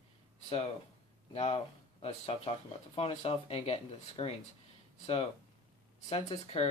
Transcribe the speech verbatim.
So now let's stop talking about the phone itself and get into the screens. So since this curve